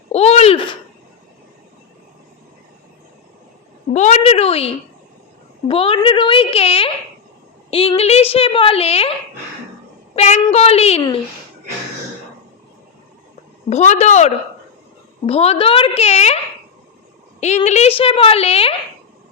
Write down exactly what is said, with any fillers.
Wolf, বনরুই। বনরুইকে ইংলিশে বলে pangolin. ভোঁদর, ভোঁদরকে ইংলিশে বলে